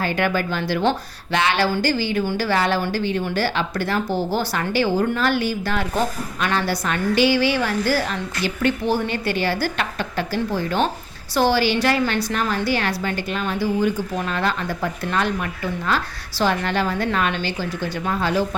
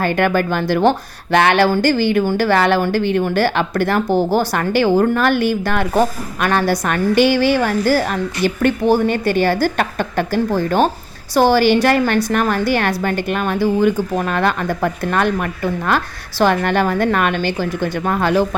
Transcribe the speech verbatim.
ஹைதராபாத் வந்துடுவோம். வேலை உண்டு வீடு உண்டு வேலை உண்டு வீடு உண்டு அப்படி தான் போகும். சண்டே ஒரு நாள் லீவ் தான் இருக்கும். ஆனால் அந்த சண்டேவே வந்து அந் எப்படி போகுதுன்னே தெரியாது, டக் டக் டக்குன்னு போயிடும். ஸோ ஒரு என்ஜாய்மெண்ட்ஸ்னால் வந்து என் ஹஸ்பண்டுக்கெலாம் வந்து ஊருக்கு போனால் தான் அந்த பத்து நாள் மட்டும்தான். ஸோ அதனால் வந்து நானுமே கொஞ்சம் கொஞ்சமாக ஹலோ